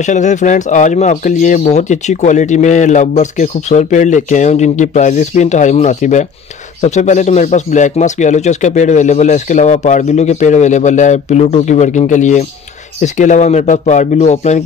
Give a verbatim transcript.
नमस्ते फ्रेंड्स, आज मैं आपके लिए बहुत ही अच्छी क्वालिटी में लव बर्ड्स के खूबसूरत पेड़ लेके आया हूँ जिनकी प्राइजेस भी इंतहाई मुनासिब है। सबसे पहले तो मेरे पास ब्लैक मास्क येलोचेस का पेड़ अवेलेबल है। इसके अलावा पार ब्लू के पेड़ अवेलेबल है पिलू टू की वर्किंग के लिए। इसके अलावा मेरे पास पार ब्लू ऑफलाइन